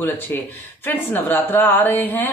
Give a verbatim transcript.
फूल अच्छे। फ्रेंड्स नवरात्रा आ रहे हैं